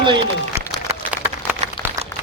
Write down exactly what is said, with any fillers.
महिने